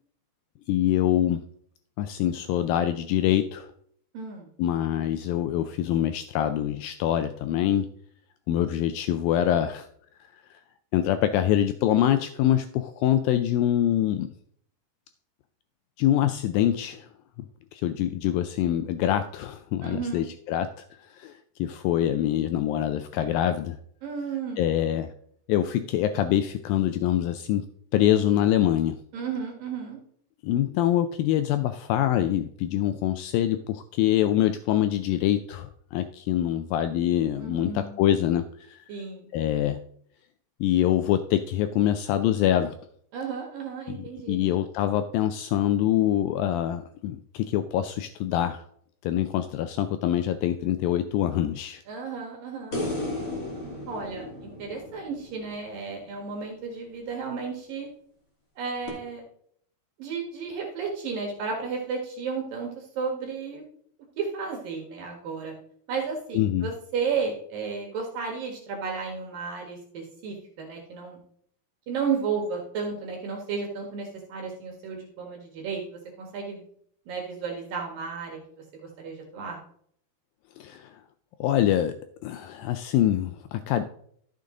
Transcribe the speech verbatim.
E eu, assim, sou da área de direito, Hum. mas eu eu fiz um mestrado em história também. O meu objetivo era entrar pra carreira diplomática, mas por conta de um de um acidente, que eu di digo assim, grato, um Uhum. acidente grato, que foi a minha ex-namorada ficar grávida. Hum. Eh, eu fiquei acabei ficando, digamos assim, preso na Alemanha. Uhum, uhum. Então eu queria desabafar e pedir um conselho, porque o meu diploma de direito aqui não vale muita Uhum. coisa, né. Sim. Eh, e eu vou ter que recomeçar do zero. Aham, aham, E entendi. e eu estava pensando, ah, em que que eu posso estudar, tendo em consideração que eu também já tenho trinta e oito anos. Aham, aham. Olha, interessante, né, é é um momento de vida realmente, eh, de de refletir, né, de parar pra refletir um tanto sobre o que fazer, né, agora. Mas assim, Uhum. você, eh, gostaria de trabalhar em uma área específica, né, que não que não envolva tanto, né, que não seja tanto necessário, assim, o seu diploma de direito? Você consegue, né, visualizar uma área que você gostaria de atuar? Olha, assim, aca